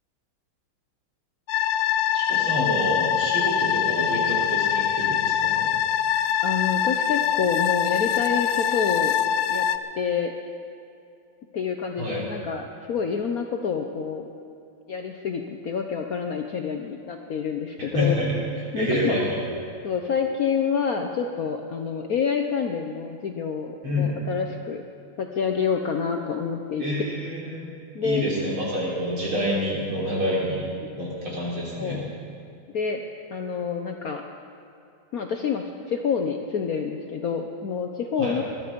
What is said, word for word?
ちかさんはお仕事とかはどういったことをされてるんですか？あの、私結構もうやりたいことをやってっていう感じで、はい。なんかすごいいろんなことをこう、やりすぎててわけわからないキャリアになっているんですけど、なんか ええ、はいはい。そう、最近はちょっとあの エーアイ 関連の事業をうん。新しく立ち上げようかなと思っていて、ええ、いいで、ですね。まさにこの時代に、の流れに乗った感じですね。そう。で、あの、なんか、まあ私今地方に住んでるんですけど、その地方のはい。